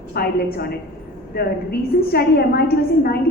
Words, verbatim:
Five legs on it. The recent study M I T was in nineteen